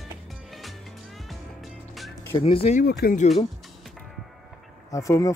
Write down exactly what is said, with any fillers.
Kendinize iyi bakın diyorum. Alfa Romeo